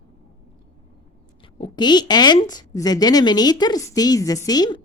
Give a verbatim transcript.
Okay, and the denominator stays the same